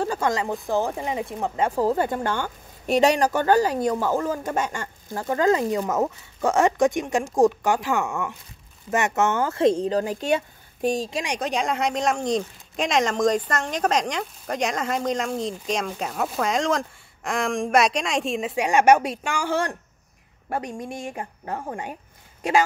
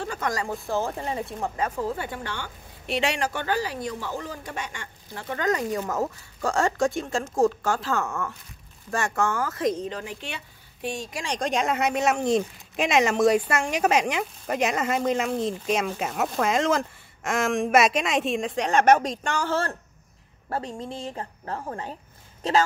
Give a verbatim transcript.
Nó còn lại một số cho nên là chị Mập đã phối vào trong đó. Thì đây nó có rất là nhiều mẫu luôn các bạn ạ. Nó có rất là nhiều mẫu. Có ếch, có chim cánh cụt, có thỏ và có khỉ đồ này kia. Thì cái này có giá là hai mươi lăm nghìn. Cái này là mười xăng nhé các bạn nhé. Có giá là hai mươi lăm nghìn kèm cả móc khóa luôn. à, Và cái này thì nó sẽ là bao bì to hơn. Bao bì mini kìa. Đó hồi nãy cái bao